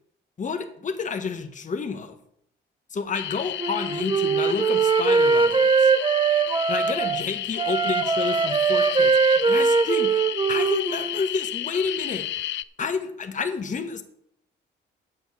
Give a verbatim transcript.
what what did I just dream of? So I go on YouTube and I look up spider letters. And I get a J P opening trailer from fourth Kids. And I scream, I remember this. Wait a minute. I didn't, I, I didn't dream this.